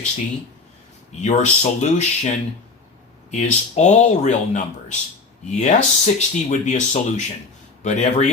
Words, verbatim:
sixty, your solution is all real numbers. Yes, sixty would be a solution, but every